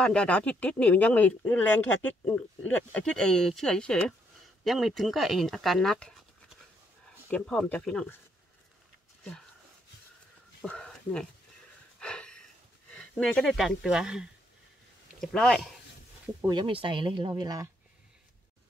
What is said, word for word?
บ้านดาวๆที่ติดนี่มันยังไม่แรงแค่ติดเลือดติดไอเชื้อเฉยยังไม่ถึงก็เองอาการนักเตรียมพร้อมจ้ะพี่น้องจ้ะเหนื่อยเหนื่อยก็ได้จานตัวเรียบร้อยปู่ยังไม่ใส่เลยรอเวลา